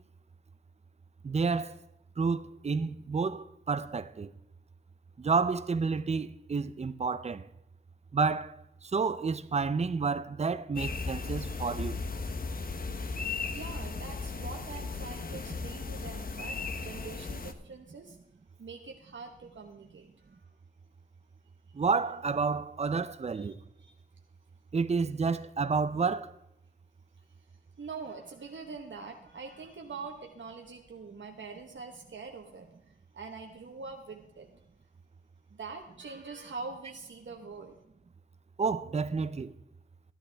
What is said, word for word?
There's truth in both perspectives. Job stability is important, but so is finding work that makes sense for you. Yeah, that's what I'm trying to explain to them, but the generation differences make it hard to communicate. What about others' value? It is just about work. No, it's bigger than that. I think about technology too. My parents are scared of it, and I grew up with it. That changes how we see the world. Oh, definitely.